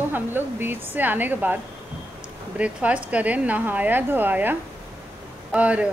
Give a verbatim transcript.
तो हम लोग बीच से आने के बाद ब्रेकफास्ट करें, नहाया धोआया और